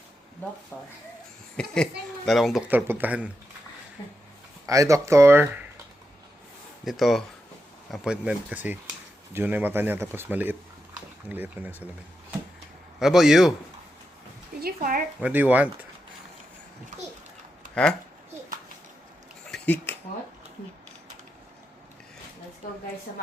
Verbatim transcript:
Doktor. Dalawang doktor puntahan. Ay, doktor. Dito. Appointment kasi. June na yung mata niya tapos maliit. Maliit na ng salamin. What about you? Did you fart? What do you want? Peek. Huh? Peek. Peek? What? Let's go guys sa